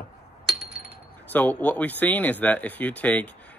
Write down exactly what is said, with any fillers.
So what we've seen is that if you take